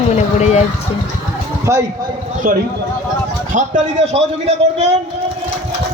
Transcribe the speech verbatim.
মনে পড়ে যাচ্ছে। হাই সরি হাততালি দিয়ে সহযোগিতা করবেন।